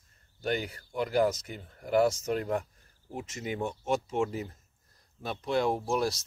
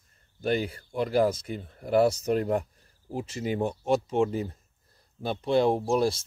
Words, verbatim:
da ih organskim rastorima učinimo otpornim na pojavu bolesti.